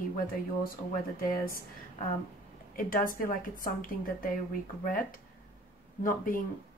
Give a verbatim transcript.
whether yours or whether theirs. Um, it does feel like it's something that they regret not being